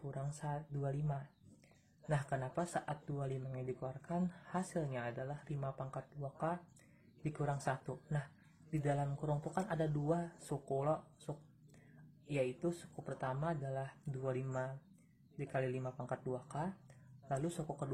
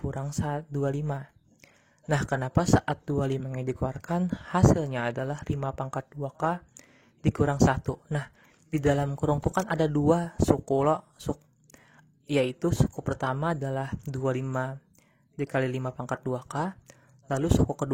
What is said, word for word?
kurang saat dua puluh lima. Nah, kenapa saat dua puluh lima yang dikeluarkan hasilnya adalah lima pangkat dua K dikurang satu. Nah, di dalam kurung itu kan ada dua suku lo, suku, yaitu suku pertama adalah dua puluh lima dikali lima pangkat dua K, lalu suku kedua